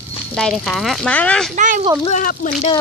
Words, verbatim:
ได้เลยค่ะฮะมานะได้ผมด้วยครับเหมือนเดิม